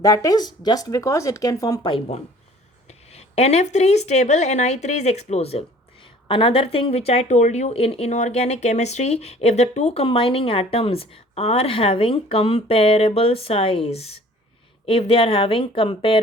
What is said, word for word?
That is just because it can form pi bond. N F three is stable, N I three is explosive. Another thing which I told you in inorganic chemistry, if the two combining atoms are having comparable size, if they are having comparable